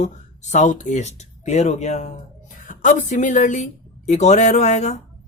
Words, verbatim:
South east. Clear हो गया। अब सिमिलरली एक और एरो आएगा,